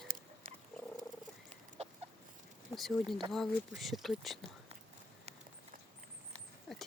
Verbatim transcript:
Сьогодні два випущу точно.